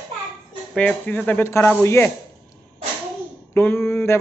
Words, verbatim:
Pepsi से तबीयत खराब हुई है तुम